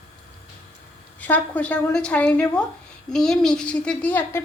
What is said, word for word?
সব খোসাগুলো ছাড়িয়ে নেব, নিয়ে মিক্সিতে দিয়ে একটা